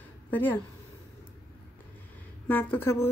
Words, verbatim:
But yeah, knocked a couple of